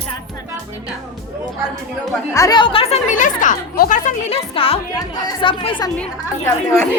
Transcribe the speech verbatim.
अरे ओकर संग मिलेस का ओकर संग मिलेस का सब कोई संग मिल